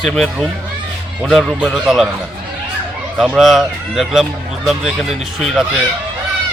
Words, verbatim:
সিস্টেমের রুম, ওনার রুমেরও তালা ভাঙা। আমরা দেখলাম, বুঝলাম যে এখানে নিশ্চয়ই রাতে